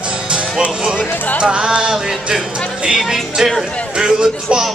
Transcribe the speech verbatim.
What would Smiley do? He'd be tearing through the swamp.